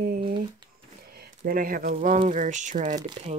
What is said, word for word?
Then I have a longer shred paint.